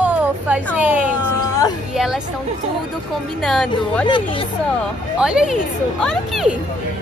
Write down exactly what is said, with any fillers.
Fofa, gente. Oh. E elas estão tudo combinando. Olha isso, ó. Olha isso. Olha aqui.